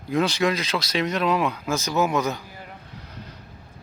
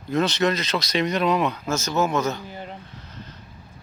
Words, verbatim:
Yunus görünce çok sevinirim ama nasip olmadı.